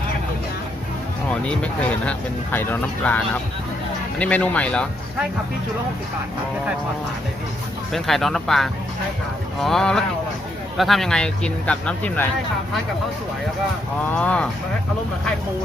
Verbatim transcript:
อ๋อนี่ไม่เคยเห็นนะฮะเป็นไข่ดองน้ำปลานะครับอันนี้เมนูใหม่เหรอใช่ครับพี่ชุดละหกสิบบาทครับไข่ปลอดสารเลยพี่เป็นไข่ดองน้ำปลาใช่ครับอ๋อแล้วแล้วทำยังไงกินกับน้ำจิ้มอะไรใช่ครับทานกับข้าวสวยแล้วก็อ๋ออารมณ์เหมือนไข่ปู